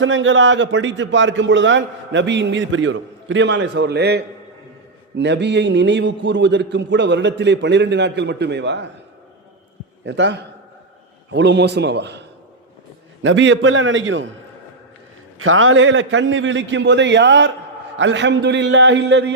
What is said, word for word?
வசனங்களாக படித்து பார்க்கும் பொழுதுதான் நபியின் மீது பெரிய வரும். பிரியமான சகோதரர்களே, நபியை நினைவு கூறுவதற்கும் கூட வருடத்திலே பனிரெண்டு நாட்கள் மட்டுமேவா? ஏத்தா அவ்வளோ மோசமாவா? நபி எப்பெல்லாம் நினைக்கணும்? காலையில கண்ணு விழிக்கும் போதே யார் அல்ஹம்துலில்லாஹி அல்லதி